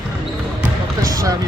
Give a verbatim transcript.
No też trzeba mieć